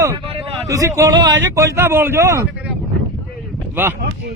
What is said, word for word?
ਤੁਸੀਂ ਕੋਲੋਂ ਆ ਜੇ ਕੁਝ ਤਾਂ ਬੋਲ ਜੋ ਵਾਹ